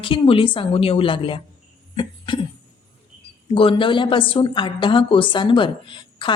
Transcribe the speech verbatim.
आणखीन मुली सांगून येऊ लागल्या. गोंदवल्यापासून आठ दहा कोसांवर